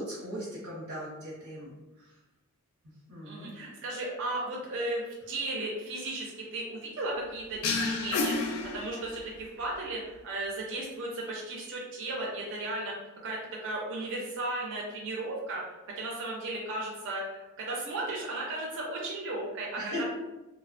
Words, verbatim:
С хвостиком, да, где-то им. Мгм. Мгм. Скажи, а вот, э, в теле физически ты увидела какие-то изменения? Потому что всё-таки в паделе, э, задействуется почти всё тело, и это реально какая-то такая универсальная тренировка. Хотя на самом деле кажется, когда смотришь, она кажется очень лёгкой, а когда